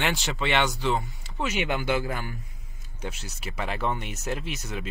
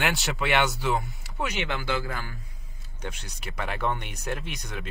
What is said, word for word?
wnętrze pojazdu. Później Wam dogram te wszystkie paragony i serwisy, zrobię